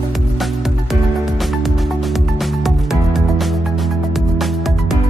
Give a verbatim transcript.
(no speech)